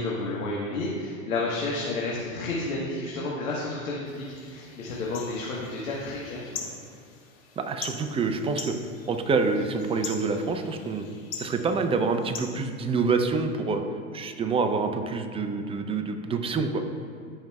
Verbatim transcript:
comme le Royaume-Uni, la recherche, elle reste très dynamique justement grâce au soutien du public et ça demande des choix budgétaires très clairs, tu vois? Bah, surtout que je pense que, en tout cas, le si on prend l'exemple de la France, je pense qu'on ça serait pas mal d'avoir un petit peu plus d'innovation pour, heu, justement avoir un peu plus de de de de d'options, quoi.